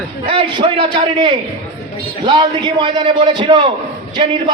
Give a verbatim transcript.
এই স্বৈরাচারিণী লালদিঘি ময়দানে বলেছিল যে নির্বাচন